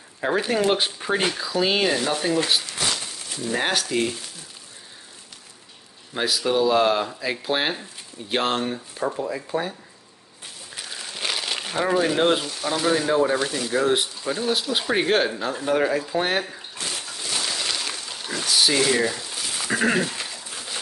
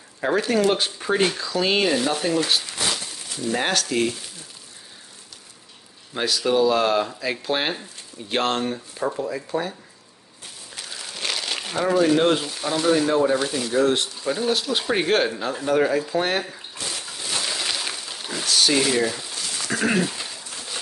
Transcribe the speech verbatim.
Everything looks pretty clean and nothing looks nasty. Nice little uh, eggplant, young purple eggplant. I don't really know. I don't really know what everything goes, but this looks pretty good. Another eggplant. Let's see here.